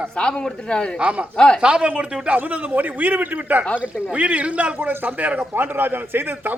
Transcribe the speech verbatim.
சாபம் கொடுத்துட்டாரு. ஆமா, சாபம் கொடுத்து விட்டு அமுதன் ஓடி உயிரை விட்டு விட்டார். உயிர் இருந்தால் கூட தந்தையரக பாண்டராஜன் செய்தது